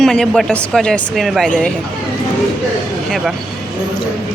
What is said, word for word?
म्हणजे butterscotch ice cream आहे by the way हे हे बा